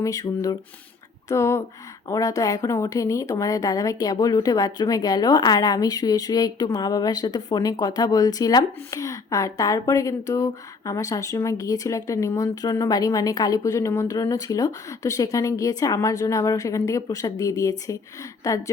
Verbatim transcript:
খুবই সুন্দর। তো ওরা তো এখনও ওঠেনি, তোমাদের দাদাভাই কেবল উঠে বাথরুমে গেল, আর আমি শুয়ে শুয়ে একটু মা বাবার সাথে ফোনে কথা বলছিলাম। আর তারপরে কিন্তু আমার শাশুড়িমা গিয়েছিল একটা নিমন্ত্রণ বাড়ি, মানে কালী পুজোর নিমন্ত্রণও ছিল, তো সেখানে গিয়েছে, আমার জন্য আবার সেখান থেকে প্রসাদ দিয়ে দিয়েছে। তার